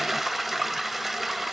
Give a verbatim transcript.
(no speech)